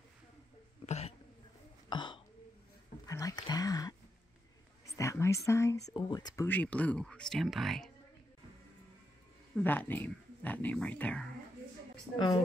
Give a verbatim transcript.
But, oh, I like that. Is that my size? Oh, it's Bougie Blue. Stand by. That name. That name right there. Oh.